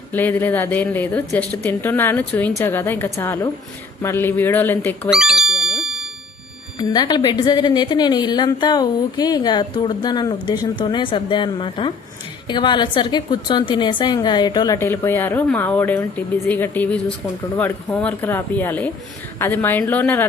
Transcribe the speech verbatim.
లేదు లేదు అదేం లేదు, జస్ట్ తింటున్నాను చూయించా కదా ఇంకా చాలు, మళ్ళీ వీడియో లెంత్ ఎక్కువైపోద్ది అని. ఇందాక బెడ్ చదివింది అయితే నేను ఇల్లంతా ఊకి ఇక తుడుద్దానన్న ఉద్దేశంతోనే సర్దా అనమాట. ఇక వాళ్ళు వచ్చేసరికి కూర్చొని తినేసా, ఇంకా ఎటోళ్ళు అటు వెళ్ళిపోయారు. మా వాడేమిటి బిజీగా టీవీ చూసుకుంటుండు, వాడికి హోంవర్క్ రాపియాలి, అది మైండ్లోనే